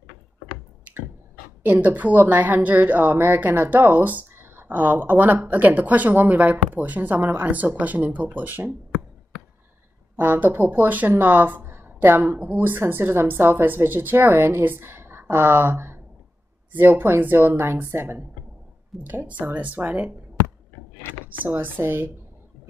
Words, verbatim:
in the pool of nine hundred uh, American adults, uh, I want to, again, the question won't be right proportion, so I'm going to answer a question in proportion. Uh, the proportion of them who consider themselves as vegetarian is uh, zero point zero nine seven. Okay, so let's write it. So I say